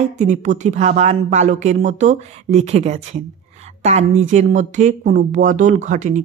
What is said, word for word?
তিনি প্রতিভাবান বালকের মতো লিখে গেছেন। তার নিজের মধ্যে কোনো বদল ঘটেনি।